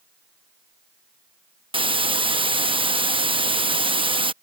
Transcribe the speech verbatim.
(no speech)